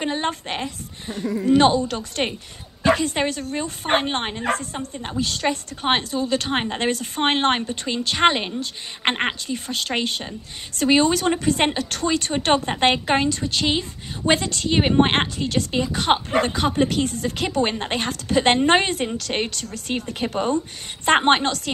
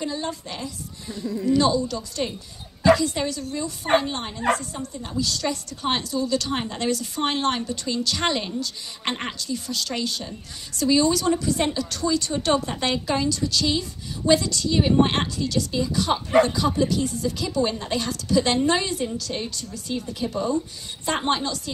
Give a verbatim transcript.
going to love this. Not all dogs do. Because there is a real fine line, and this is something that we stress to clients all the time, that there is a fine line between challenge and actually frustration. So we always want to present a toy to a dog that they're going to achieve, whether to you it might actually just be a cup with a couple of pieces of kibble in that they have to put their nose into to receive the kibble. That might not seem